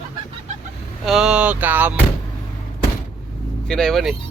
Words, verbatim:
เออกามที่ไหนวะนี่